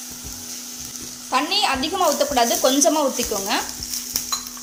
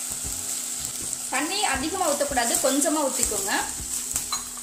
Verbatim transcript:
தண்ணி அதிகமாக ஊற்றக்கூடாது, கொஞ்சமாக ஊற்றிக்கோங்க.